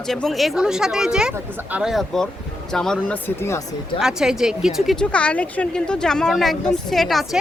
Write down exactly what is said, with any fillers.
এবং এগুলোর সাথে যে আড়াই হাত বড় জামার ওড়না সেটিং আছে এটা। আচ্ছা, এই যে কিছু কিছু কালেকশন কিন্তু জামা ওড়না একদম সেট আছে।